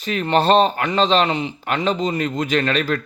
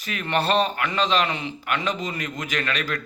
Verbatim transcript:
ஸ்ரீ மகா அன்னதானம் அன்னபூர்ணி பூஜை நடைபெற்று